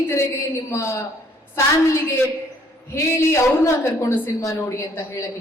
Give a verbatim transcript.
ನಿಮ್ಮ ಫ್ಯಾಮಿಲಿಗೆ ಹೇಳಿ ಅವ್ರನ್ನ ಕರ್ಕೊಂಡು ಸಿನಿಮಾ ನೋಡಿ ಅಂತ ಹೇಳಕ್ಕೆ